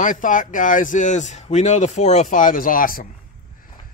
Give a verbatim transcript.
My thought, guys, is we know the four oh five is awesome.